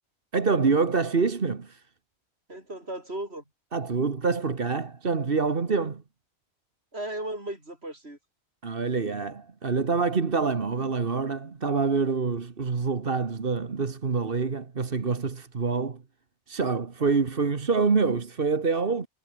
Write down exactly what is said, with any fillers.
Então, Diogo, estás fixe, meu? Então está tudo. Está tudo, estás por cá? Já não te vi há algum tempo. É, eu ando meio desaparecido. Ah, olha, já. Olha, eu estava aqui no telemóvel agora, estava a ver os, os resultados da, da segunda Liga. Eu sei que gostas de futebol. Show, foi, foi um show, meu. Isto foi até ao último.